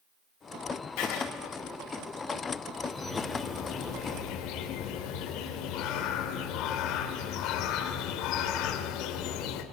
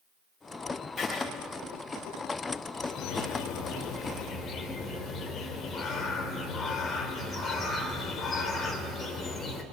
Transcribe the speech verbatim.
(no speech)